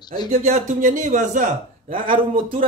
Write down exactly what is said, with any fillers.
ibyo byatumye nibaza ari umutura